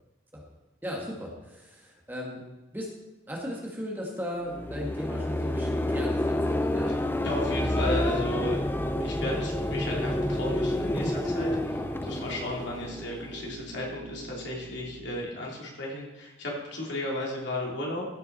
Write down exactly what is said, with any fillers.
Ja, super. Ähm, bist hast du das Gefühl, dass da dein Thema schon so 'n bisschen geklärt ist als Jugendlicher? Ja, auf jeden Fall. Also, ich werde mich halt einfach trauen müssen in nächster Zeit. Muss mal schauen, wann jetzt der günstigste Zeitpunkt ist, tatsächlich, äh, ihn anzusprechen. Ich habe zufälligerweise grade Urlaub.